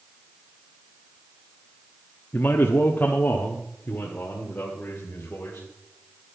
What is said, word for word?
You might as well come along, he went on, without raising his voice.